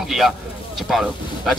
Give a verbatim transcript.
给啊，就爆了，来。